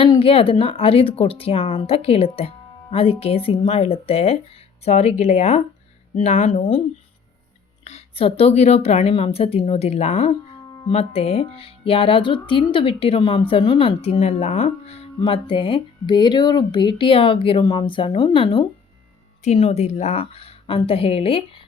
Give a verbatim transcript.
ನನಗೆ ಅದನ್ನು ಅರಿದು ಕೊಡ್ತೀಯಾ ಅಂತ ಕೇಳುತ್ತೆ. ಅದಕ್ಕೆ ಸಿಂಹ ಹೇಳುತ್ತೆ, ಸಾರಿ ಗೆಳೆಯ, ನಾನು ಸತ್ತೋಗಿರೋ ಪ್ರಾಣಿ ಮಾಂಸ ತಿನ್ನೋದಿಲ್ಲ, ಮತ್ತು ಯಾರಾದರೂ ತಿಂದು ಬಿಟ್ಟಿರೋ ಮಾಂಸನೂ ನಾನು ತಿನ್ನಲ್ಲ, ಮತ್ತು ಬೇರೆಯವರು ಭೇಟಿಯಾಗಿರೋ ಮಾಂಸನೂ ನಾನು ತಿನ್ನೋದಿಲ್ಲ ಅಂತ ಹೇಳಿ